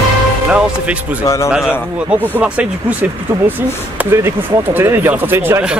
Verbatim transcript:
Là on s'est fait exploser. Ouais, là, là, là. Bon, contre Marseille du coup c'est plutôt bon signe. Vous avez des coups francs, tentez les gars, tentez direct.